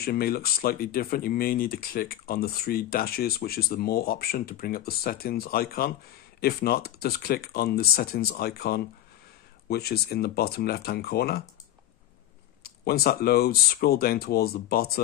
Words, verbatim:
may look slightly different. You may need to click on the three dashes, which is the more option, to bring up the settings icon. If not, just click on the settings icon, which is in the bottom left hand corner. Once that loads, scroll down towards the bottom